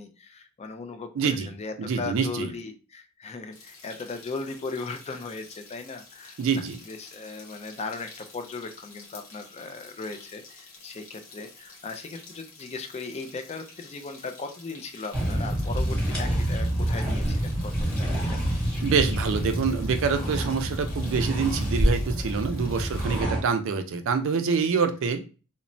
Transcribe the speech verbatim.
মানে অনুভব জি, জি। করেছেন যে জি, এতটা জি, নিশ্চয়ই। জলদি এতটা জলদি পরিবর্তন হয়েছে, তাই না? জি, জি। বেশ অ্যা মানে দারুণ একটা পর্যবেক্ষণ কিন্তু আপনার অ্যা রয়েছে সেই ক্ষেত্রে। আ সেক্ষেত্রে যদি জিজ্ঞেস করি এই বেকারত্বের জীবনটা কতদিন ছিল আপনার? আর পরবর্তী চাকরিটা কোথায় নিয়েছিলেন প্রথম চাকরিটা? বেশ ভালো। দেখুন বেকারত্বের সমস্যাটা খুব বেশিদিন ছি দীর্ঘায়িত ছিল না। দুই বৎসর খানিক এটা টানতে হয়েছে। টানতে হয়েছে এই অর্থে